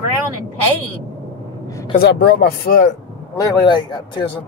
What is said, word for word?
ground in pain. Because I broke my foot. Literally, like, tears of